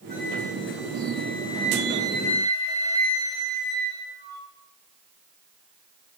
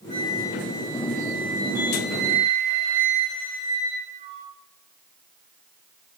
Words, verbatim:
(no speech)